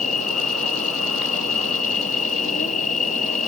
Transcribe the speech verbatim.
(no speech)